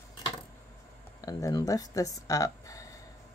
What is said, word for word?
and then lift this up